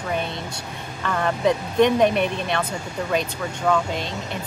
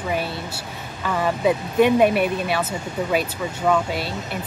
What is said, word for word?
range. Uh, but then they made the announcement that the rates were dropping, and